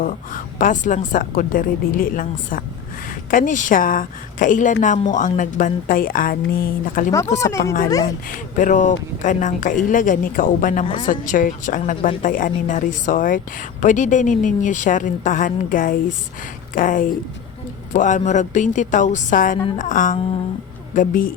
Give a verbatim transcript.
pas lang sa ko dere, dili lang sa kani siya. Kaila namo ang nagbantay ani, nakalimot ko sa pangalan, pero kanang kaila gani kauban namo sa church ang nagbantay ani na resort. Pwede din ninyo siya rintahan guys, kay kuan murag twenty thousand ang gabi